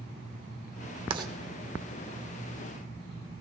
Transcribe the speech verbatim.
(no speech)